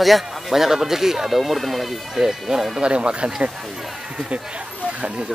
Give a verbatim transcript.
Mas ya, banyak dapat rezeki, ada umur temu lagi. Ya, gimana? Untung ada yang makan ya. Iya.